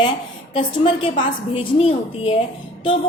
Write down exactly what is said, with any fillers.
customer के पास भेजनी होती है तो वो